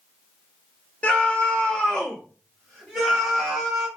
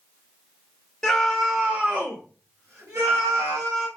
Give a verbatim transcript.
No! No!